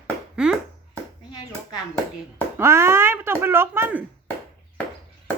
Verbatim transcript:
หืมไม่ให้ลกกลางหมดดิว้ายไม่ต้องไปลกมัน